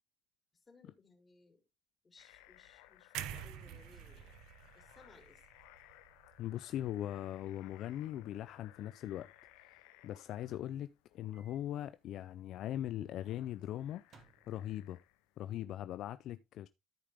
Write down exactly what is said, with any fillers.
بس أنا يعني مش مش مش فاكرة أوي هو مين يعني، بس سمع الاسم. بصي، هو هو مغني وبيلحن في نفس الوقت. بس عايز اقولك ان هو يعني عامل اغاني دراما رهيبة رهيبة. هبقى ابعتلك